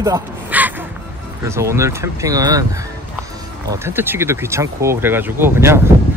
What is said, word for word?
그래서 오늘 캠핑은 어, 텐트 치기도 귀찮고 그래가지고 그냥